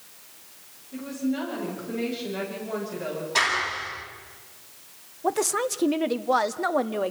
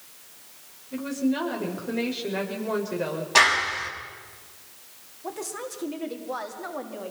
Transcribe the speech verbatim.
It was not inclination that he wanted, Ella. What the science community was, no one knew